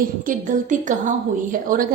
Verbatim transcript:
कि गलती कहाँ हुई है और अगर